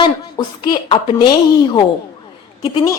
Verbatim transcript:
उसके अपने ही हो, कितनी